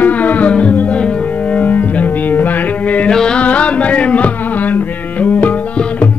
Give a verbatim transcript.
कदी बन मेरा मेहमान